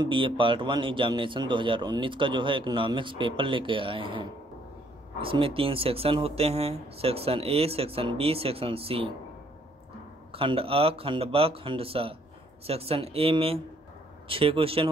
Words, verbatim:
BA part one examination दो हज़ार उन्नीस का जो है इकोनॉमिक्स पेपर लेके आए हैं। इसमें तीन सेक्शन होते हैं, section A, section B, section C. खंड आ, खंड बा, खंड सा। सेक्शन ए में छः क्वेश्चन